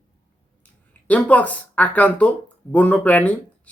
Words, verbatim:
mpox আক্রান্ত বন্য প্রাণী